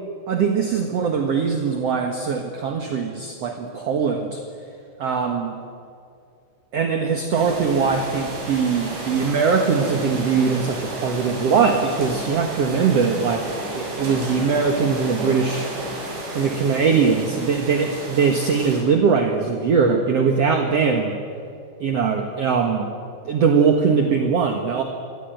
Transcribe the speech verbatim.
I think this is one of the reasons why in certain countries, like in Poland, um, and then historically why I think the, the Americans have been viewed in such a positive light, because you have to remember, like, it was the Americans and the British and the Canadians, they're, they're seen as liberators of Europe. You know, without them, you know, um, the war couldn't have been won. Now,